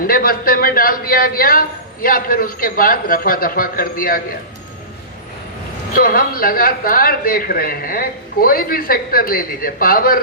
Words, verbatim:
ठंडे बस्ते में डाल दिया गया या फिर उसके बाद रफा दफा कर दिया गया। तो हम लगातार देख रहे हैं, कोई भी सेक्टर ले लीजिए, पावर